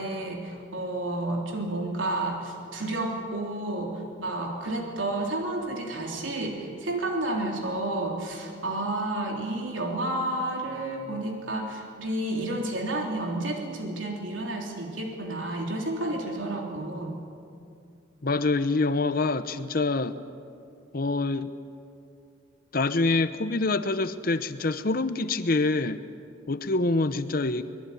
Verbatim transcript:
네. 어 좀 뭔가 두렵고 막 그랬던 상황들이 다시 생각나면서 '아 이 영화를 보니까 우리 이런 재난이 언제든지 우리한테 일어날 수 있겠구나.' 이런 생각이 들더라고. 맞아요. 이 영화가 진짜 어 나중에 코비드가 터졌을 때 진짜 소름 끼치게 어떻게 보면 진짜 이